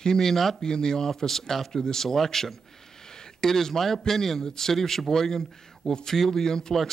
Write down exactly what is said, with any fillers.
He may not be in the office after this election. It is my opinion that the City of Sheboygan will feel the influx